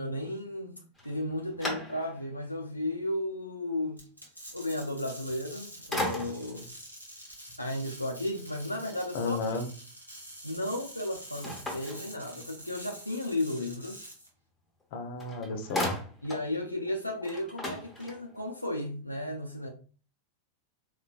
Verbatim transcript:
Eu nem tive muito tempo pra ver, mas eu vi o, o ganhador brasileiro. O... Ainda estou aqui, mas na verdade eu só uhum. não pela fantasia nem nada, porque eu já tinha lido o livro. Ah, olha só. E aí eu queria saber como é que tinha, como foi, né, no cinema.